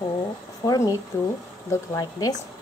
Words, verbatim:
for, for me to look like this.